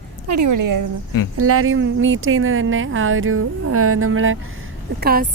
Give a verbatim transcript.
അടിപൊളിയായിരുന്നു. എല്ലാവരെയും മീറ്റ് ചെയ്യുന്നത് തന്നെ ആ ഒരു നമ്മളെ കാസ്റ്റ്